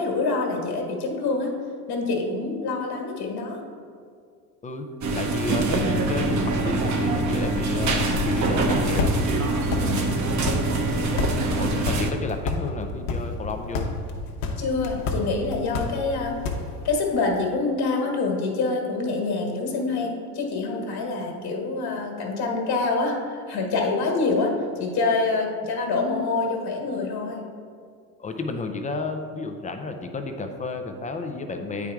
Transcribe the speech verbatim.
rủi ro là dễ bị chấn thương á, nên chị cũng lo lắng cái chuyện đó. Ừ, tại vì ờ, nếu như chơi mặt thì dễ bị ờ, mà chị có chưa làm chấn thương nào khi chơi cầu lông chưa? Chưa, chị nghĩ là do cái ờ, cái sức bền chị cũng không cao á, thường chị chơi cũng nhẹ nhàng dưỡng sinh thôi em, chứ chị không phải là kiểu ờ, cạnh tranh cao á, chạy quá nhiều á, chị chơi ờ, cho nó đổ mồ hôi cho khỏe người thôi. Ủa chứ bình thường chị có ví dụ rảnh rồi chị có đi cà phê cà pháo đi với bạn bè